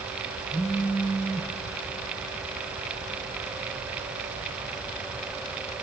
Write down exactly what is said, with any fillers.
(no speech)